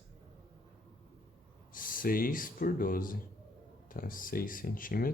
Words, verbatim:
seis por doze, tá? seis centímetros.